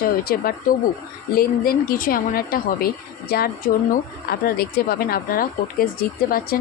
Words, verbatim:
নষ্ট হয়েছে, বাট তবু লেনদেন কিছু এমন একটা হবে যার জন্য আপনারা দেখতে পাবেন আপনারা কোর্ট কেস জিততে পারছেন।